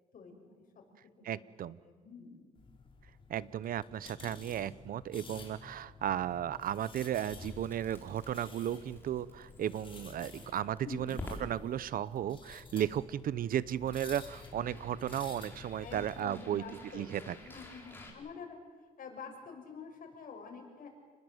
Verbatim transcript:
তৈরি হয় সবথেকে বেশি একদম। করে। হুম। একদমই আপনার সাথে আমি একমত এবং আ আমাদের আ জীবনের ঘটনাগুলোও কিন্তু এবং আ আমাদের জীবনের ঘটনাগুলো সহ লেখক কিন্তু নিজের জীবনের অনেক ঘটনাও অনেক সময় তার আ একদম বইটিতে বাস্তব লিখে থাকেন। জীবনের আমার আবার আ বাস্তব জীবনের সাথে অনেকটা